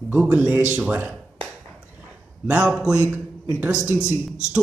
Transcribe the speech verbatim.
गुगलेश्वर। मैं आपको एक इंटरेस्टिंग सी स्टोरी